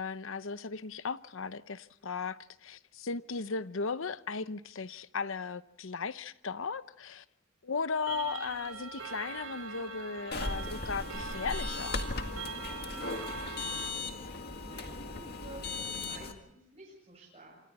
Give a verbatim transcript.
Also, das habe ich mich auch gerade gefragt. Sind diese Wirbel eigentlich alle gleich stark oder, äh, sind die kleineren Wirbel, äh, sogar gefährlicher? Äh, die kleineren Wirbel sind meistens nicht so stark.